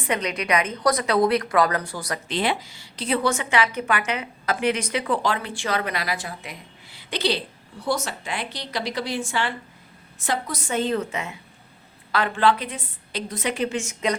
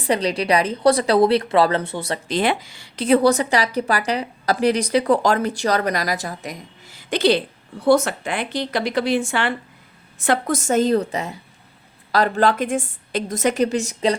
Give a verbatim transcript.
से रिलेटेड आ रही है, हो सकता है वो भी एक प्रॉब्लम्स हो सकती है, क्योंकि हो सकता है आपके पार्टनर अपने रिश्ते को और मैच्योर बनाना चाहते हैं। देखिए, हो सकता है कि कभी कभी इंसान सब कुछ सही होता है और ब्लॉकेजेस एक दूसरे के बीच गलत